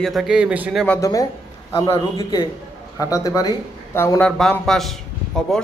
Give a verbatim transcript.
দিয়ে থাকে। এই মেশিনের মাধ্যমে আমরা রোগীকে হাঁটাতে পারি। তা ওনার বাম পাশ অবশ।